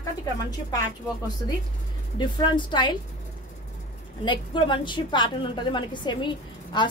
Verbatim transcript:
ఇక్కడ మంచి patch work వస్తుంది, డిఫరెంట్ స్టైల్. నెక్ కూడా మంచి ప్యాటర్న్ ఉంటుంది మనకి, సెమీ